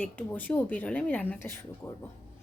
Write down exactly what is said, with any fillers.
একটু বসে ও বেরোলে আমি রান্নাটা শুরু করব।